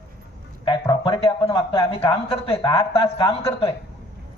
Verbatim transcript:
काय प्रॉपर्टी आपण वागतोय, आम्ही काम करतोय, आठ तास काम करतोय,